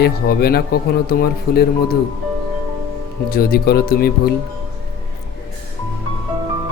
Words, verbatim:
এ হবে না কখনো তোমার ফুলের মধু, যদি করো তুমি ভুল।